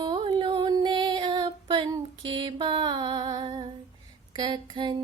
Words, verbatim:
बोलूं ने अपन के बाद कखन